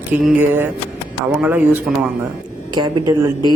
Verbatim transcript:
King அவங்களாம் use பண்ணுவாங்க. Capital D